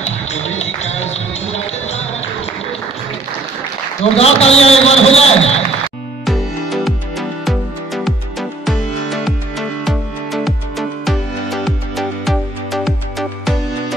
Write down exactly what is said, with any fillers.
जोरदार तालियां एक बार हो जाए।